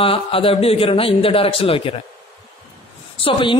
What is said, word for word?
அதை எப்படி வைக்கிறேன்னா இந்த டைரக்ஷன்ல வைக்கிறேன். ஸோ அப்போ